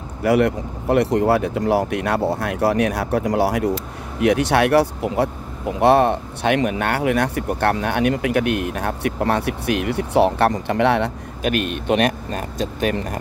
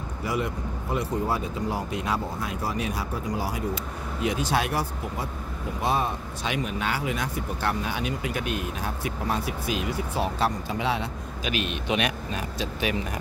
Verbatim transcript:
แล้วเลยผมก็เลยคุยว่าเดี๋ยวจะลองตีหน้าเบาะให้ก็เนี่ยครับก็จะมาลองให้ดูเหยื่อที่ใช้ก็ผมก็ผมก็ใช้เหมือนน้าเลยนะสิบกว่ากรัมนะอันนี้มันเป็นกระดี่นะครับสิบประมาณสิบสี่หรือสิบสองกรัมผมจำไม่ได้นะกระดี่ตัวเนี้ยนะครับจะเต็มนะครับ